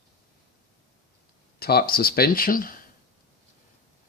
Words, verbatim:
top suspension,